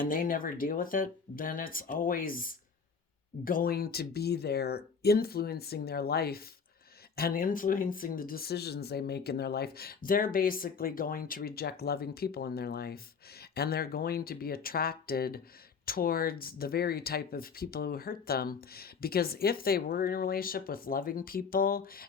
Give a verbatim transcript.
and they never deal with it, then it's always going to be there influencing their life and influencing the decisions they make in their life. They're basically going to reject loving people in their life, and they're going to be attracted towards the very type of people who hurt them. Because if they were in a relationship with loving people